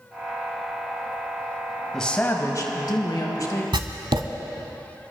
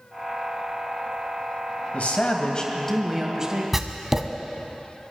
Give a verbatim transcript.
The savage dimly understands.